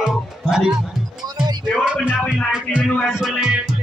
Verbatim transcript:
ਹਾਂਜੀ ਤੇ ਉਹ ਪੰਜਾਬੀ ਲਾਈਵ ਟੀਵੀ ਨੂੰ ਇਸ ਵੇਲੇ